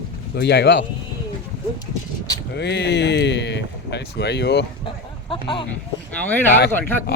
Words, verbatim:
ตัวใหญ่เปล่าเฮ้ยสวยอยู่เอาให้น้าก่อนค่า